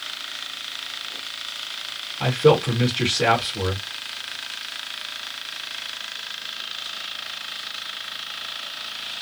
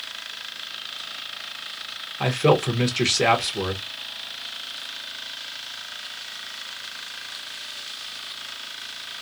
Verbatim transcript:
I felt for Mister Sapsworth.